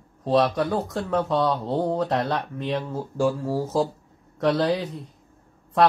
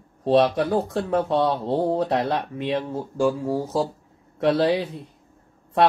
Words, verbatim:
ผัวก็ลุกขึ้นมาพอโอ้แต่ละเมียโดนงูคบก็เลย